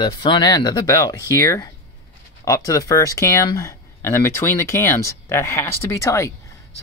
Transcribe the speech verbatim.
the front end of the belt here up to the first cam, and then between the cams, that has to be tight.